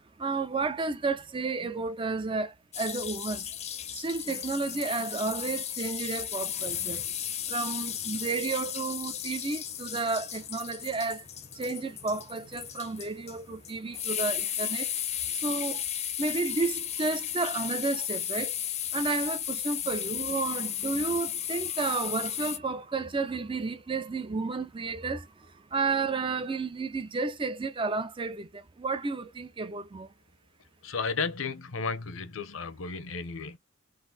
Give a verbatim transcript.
Uh, what does that say about us uh, as a woman? Since technology has always changed a pop culture, from radio to T V to the technology has changed pop culture from radio to T V to the internet. So maybe this just uh, another step, right? And I have a question for you. Uh, do you think uh, virtual pop culture will be replace the woman creators, or uh, will it just exist alongside with them? What do you think about more? So I don't think human creators are going anywhere.